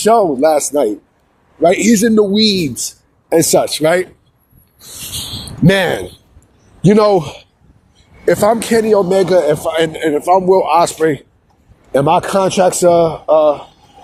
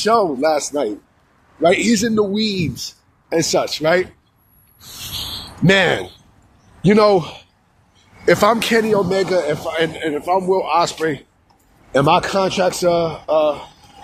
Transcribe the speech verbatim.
show last night, right? He's in the weeds and such, right? Man, you know, if I'm Kenny Omega if I, and, and if I'm Will Ospreay and my contract's uh, uh,